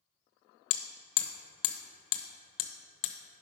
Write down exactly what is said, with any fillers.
(no speech)